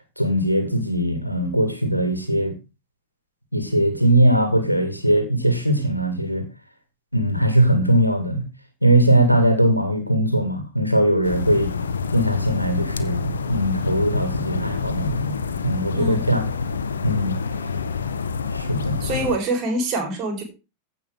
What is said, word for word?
总结自己嗯过去的一些一些经验啊，或者一些一些事情啊，其实嗯还是很重要的。因为现在大家都忙于工作嘛，很少有人会静下心来就是嗯投入到自己爱好里面。嗯，我觉得嗯，这样，嗯，是的，所以我是很享受就